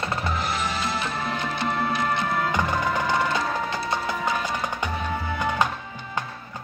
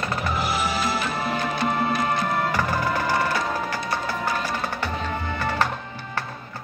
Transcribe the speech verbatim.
(no speech)